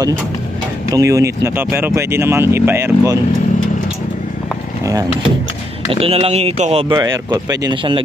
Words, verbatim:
itong unit na to, pero pwede naman ipa aircon. Ayan, ito na lang yung i-cover aircon, pwede na siyang